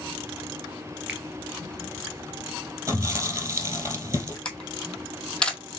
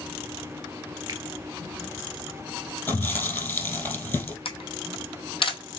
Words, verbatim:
(no speech)